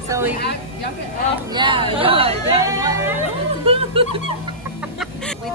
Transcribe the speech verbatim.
So we, yeah, yeah, yeah.